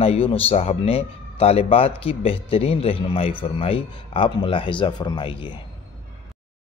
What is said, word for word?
यूनुस साहब ने तालिबात की बेहतरीन रहनुमाई फरमाई। आप मुलाहिज़ा फरमाइए।